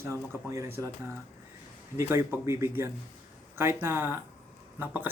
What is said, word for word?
na makapangyarihan sa lahat na hindi kayo pagbibigyan. Kahit na napaka